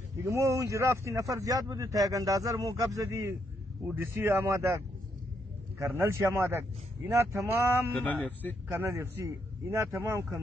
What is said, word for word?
دیگه ما اونجا رفتیم نفر زیاد بود تا یک اندازه مو قبض دی و دیسی آماده کرنل شی آماده اینا تمام کرنل اف سی اینا تمام